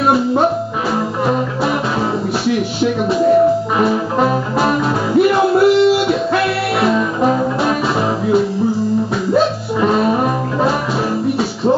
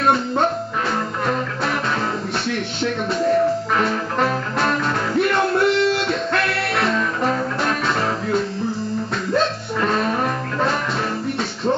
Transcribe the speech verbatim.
them up. Let me see you shake them down. You don't move your hands. You don't move your lips.